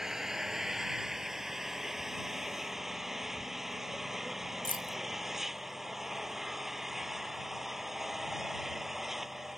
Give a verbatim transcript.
(no speech)